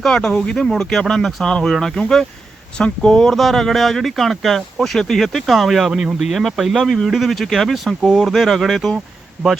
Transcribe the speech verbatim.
ਘਾਟ ਹੋਊਗੀ ਤੇ ਮੁੜ ਕੇ ਆਪਣਾ ਨੁਕਸਾਨ ਹੋ ਜਾਣਾ, ਕਿਉਂਕਿ ਸੰਕੋਰ ਦਾ ਰਗੜਿਆ ਜਿਹੜੀ ਕਣਕ ਹੈ ਉਹ ਛੇਤੀ ਛੇਤੀ ਕਾਮਯਾਬ ਨਹੀਂ ਹੁੰਦੀ। ਇਹ ਮੈਂ ਪਹਿਲਾਂ ਵੀ ਵੀਡੀਓ ਦੇ ਵਿੱਚ ਕਿਹਾ ਵੀ ਸੰਕੋਰ ਦੇ ਰਗੜੇ ਤੋਂ ਬਚ